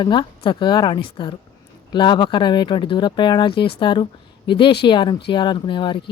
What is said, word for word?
చక్కగా రాణిస్తారు. లాభకరమైనటువంటి దూర ప్రయాణాలు చేస్తారు. విదేశీయానం చేయాలనుకునే వారికి